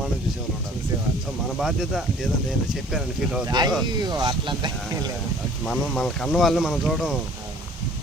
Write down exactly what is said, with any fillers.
చూసేవాళ్ళు మన బాధ్యత ఏదో నేను చెప్పానని ఫీల్ అవుతుంది. అట్లా మనం మన కన్న వాళ్ళని మనం చూడడం